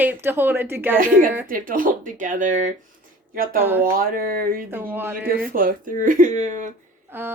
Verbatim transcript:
tape to hold it together. Yeah, you got the tape to hold it together. You got the uh, water the that you water. need to flow through.